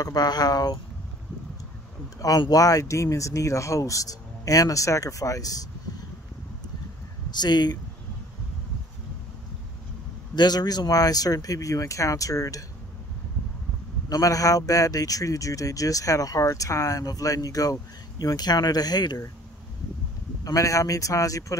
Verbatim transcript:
talk about how on why demons need a host and a sacrifice. See, there's a reason why certain people you encountered, no matter how bad they treated you, they just had a hard time of letting you go. You encountered a hater. No matter how many times you put